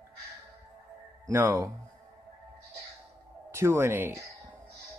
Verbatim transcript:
No. Two and eight.